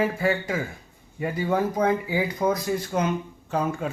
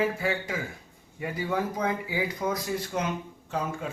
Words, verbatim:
factor यदि one point eight four से इसको हम काउंट करते